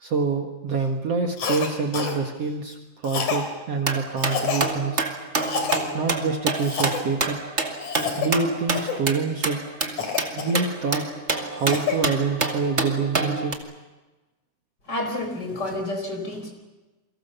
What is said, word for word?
So the employees cares about the skills, project, and the contributions, not just a piece of paper. Do you think students should be taught how to identify a good internship? Absolutely, colleges should teach